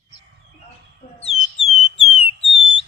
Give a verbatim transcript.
(no speech)